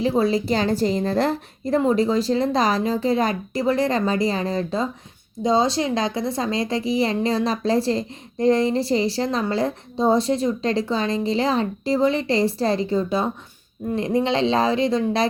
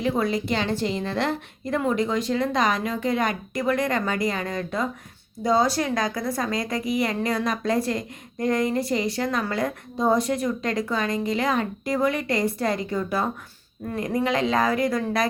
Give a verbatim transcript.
കൊള്ളിക്കുകയാണ് ചെയ്യുന്നത്. ഇത് മുടി കൊഴിച്ചിലും താരനുമൊക്കെ ഒരു അടിപൊളി റെമഡിയാണ് കേട്ടോ. ദോശ ഉണ്ടാക്കുന്ന സമയത്തൊക്കെ ഈ എണ്ണ ഒന്ന് അപ്ലൈ ചെയ്തതിന് ശേഷം നമ്മൾ ദോശ ചുട്ടെടുക്കുകയാണെങ്കിൽ അടിപൊളി ടേസ്റ്റ് ആയിരിക്കും കേട്ടോ. നിങ്ങളെല്ലാവരും ഇത് ഉണ്ടാക്കി